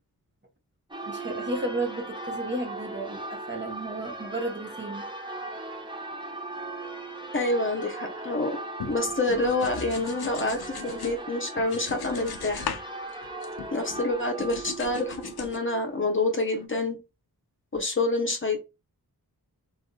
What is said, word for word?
مش هيبقى في خبرات بتكتسبيها جديدة، يبقى فعلا هو مجرد روتين. ايوه عندك حق. هو بس لو يعني انا لو قعدت في البيت مش ه- مش هبقى مرتاحة. في نفس الوقت بشتغل حاسة ان انا مضغوطة جدا، والشغل مش